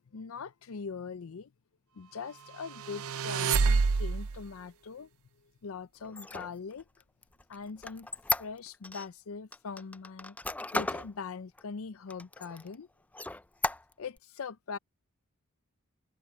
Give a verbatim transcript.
Not really, just a good quality canned tomato, lots of garlic, and some fresh basil from my little balcony herb garden. It's surprising.